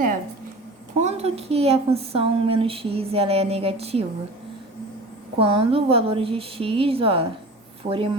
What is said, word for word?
zero. Quando que a função menos x ela é negativa? Quando o valor de x, ó, forem